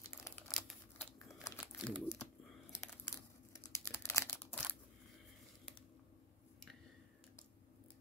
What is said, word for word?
(no speech)